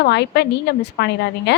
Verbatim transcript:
வாய்ப்பை நீங்கள் மிஸ் பண்ணிடாதீங்க.